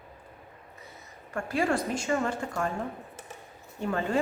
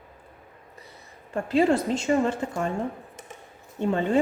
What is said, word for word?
Папір розміщуємо вертикально і малюємо